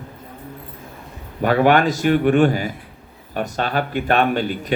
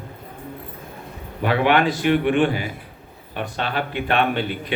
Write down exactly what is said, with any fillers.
भगवान शिव गुरु हैं और साहब किताब में लिखे